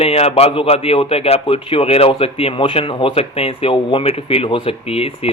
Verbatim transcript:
या बाज़ औक़ात ये होता है कि आपको इटची वगैरह हो सकती है, मोशन हो सकते हैं, इससे वोमिट फील हो सकती है।